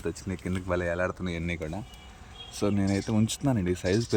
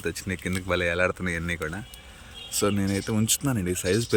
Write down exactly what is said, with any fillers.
వచ్చినాయి కిందకి భలే ఎలాడుతున్నాయి అన్నీ కూడా. సో నేనైతే ఉంచుతున్నానండి సైజ్